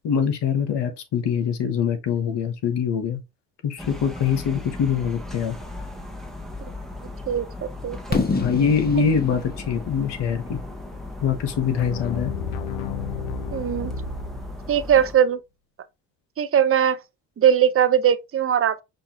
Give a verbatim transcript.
मतलब शहर में तो ऐप्स खुलती है जैसे ज़ोमैटो हो गया, स्विगी हो गया, तो उससे कोई कहीं से भी कुछ भी मँगा सकते हैं आप। ठीक है, ठीक है। हाँ, ये ये बात अच्छी है मतलब शहर की, वहाँ पे सुविधाएँ ज़्यादा है। हुँ, ठीक है फिर ठीक है, मैं दिल्ली का भी देखती हूँ और आप